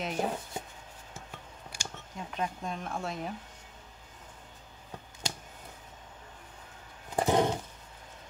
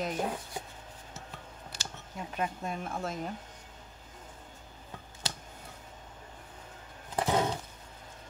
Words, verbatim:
yayayım. Yapraklarını alayım.